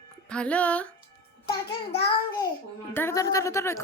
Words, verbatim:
ভালো দাঁড়া দাঁড়া দাঁড়া দাঁড়া